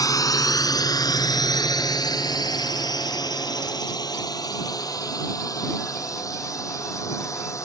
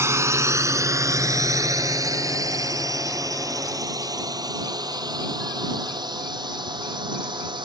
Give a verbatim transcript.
(no speech)